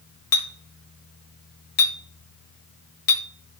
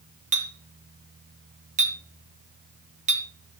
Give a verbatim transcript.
(no speech)